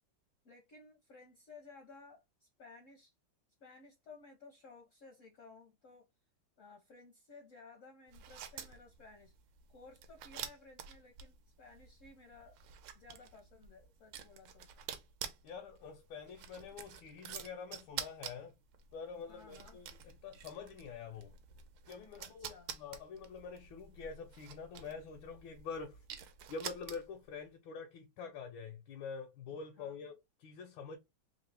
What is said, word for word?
लेकिन फ्रेंच से ज़्यादा स्पेनिश स्पेनिश तो मैं तो शौक से सीखा हूँ, तो फ्रेंच से ज़्यादा में इंटरेस्ट है मेरा स्पेनिश। कोर्स तो किया है फ्रेंच में, लेकिन स्पेनिश ही मेरा ज़्यादा पसंद है, सच बोला तो। यार स्पेनिश मैंने वो सीरीज वगैरह में सुना है, पर मतलब हाँ मेरे हाँ। को इतना समझ नहीं आया वो कि अभी मेरे को। अच्छा। हाँ, अभी मतलब मैंने शुरू किया है सब सीखना, तो मैं सोच रहा हूँ कि एक बार जब मतलब मेरे को फ्रेंच थोड़ा ठीक ठाक आ जाए कि मैं बोल हाँ पाऊँ या चीज़ें समझ